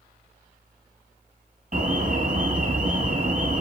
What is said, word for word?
(no speech)